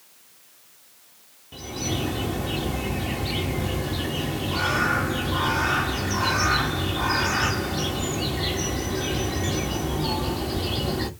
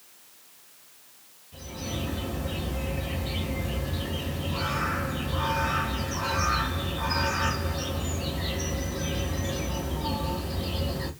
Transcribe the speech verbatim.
(no speech)